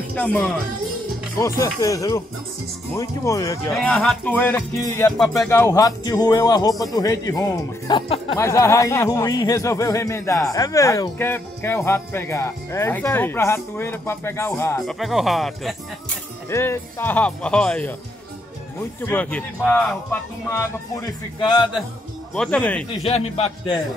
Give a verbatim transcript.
Tamanho. Com certeza, viu? Muito bom aqui, ó. Tem a ratoeira que é pra pegar o rato que roeu a roupa do rei de Roma. Mas a rainha ruim resolveu remendar. É mesmo? Aí quer, quer o rato pegar. É isso aí. Aí compra a ratoeira pra pegar o rato. Pra pegar o rato. Eita, rapaz, olha. Muito bom aqui. De barro pra tomar água purificada. Bom também. De germe e bactéria.